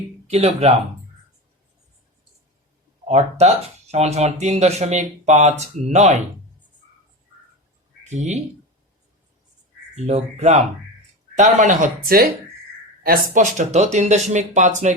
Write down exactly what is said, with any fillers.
Kilogram, অর্থাৎ সমান সমান তিন দশমিক পাঁচ নয় কিলোগ্রাম। তার মানে হচ্ছে স্পষ্টত তিন দশমিক পাঁচ নয়